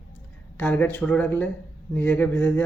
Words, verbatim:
target ছোটো রাখলে নিজেকে বেঁধে দেওয়া